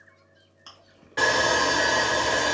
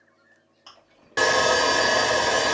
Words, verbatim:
(no speech)